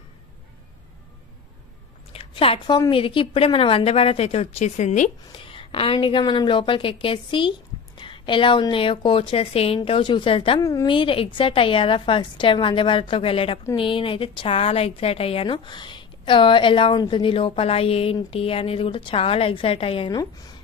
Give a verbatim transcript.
Platform మీదకి ఇప్పుడే మన వందే భారత్ అయితే వచ్చేసింది. అండ్ ఇక మనం లోపలికి ఎక్కేసి ఎలా ఉన్నాయో కోచెస్ ఏంటో చూసేద్దాం. మీరు ఎగ్జైట్ అయ్యారా ఫస్ట్ టైం వందే భారత్లోకి వెళ్ళేటప్పుడు? నేనైతే చాలా ఎగ్జైట్ అయ్యాను. ఎలా ఉంటుంది లోపల ఏంటి అనేది కూడా చాలా ఎగ్జైట్ అయ్యాను.